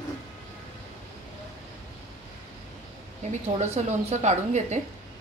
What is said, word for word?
हे मी थोडंसं लोणचं काढून घेते.